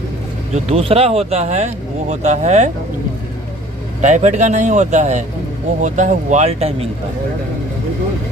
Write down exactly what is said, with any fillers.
जो दूसरा होता है वो होता है टाइफाइड का नहीं होता है, वो होता है वॉल टाइमिंग का।